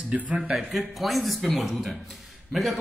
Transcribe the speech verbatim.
Different type के coins इस पे मौजूद हैं। मैं कहता